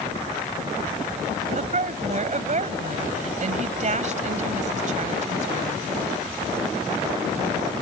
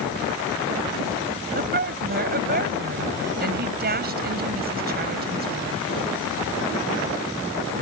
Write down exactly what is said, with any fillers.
"A burglar! A burglar!" and he dashed into Missus Chatterton's room.